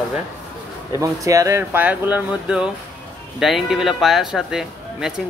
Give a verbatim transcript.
পারবে এবং চেয়ারের পায়াগুলোর মধ্যেও ডাইনিং টেবিলের পায়ার সাথে ম্যাচিং